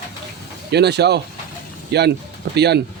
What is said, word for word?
Yan na siya oh. Yan, pati yan.